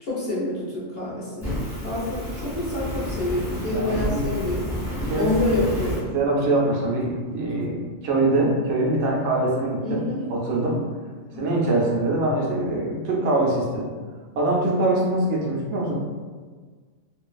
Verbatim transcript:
Çok seviyordu Türk kahvesini. Ben çok, çok insan çok seviyordu. Benim bayağı seviyorum. Onda yapıyorum. Serap şey yapmıştım. Bir e, köyde, köyün bir tane kahvesine Hı gittim. hı. Oturdum. İşte ne içersin dedi. Ben de işte e, Türk kahvesi istedim. Adam Türk kahvesini nasıl getirmiş biliyor musun?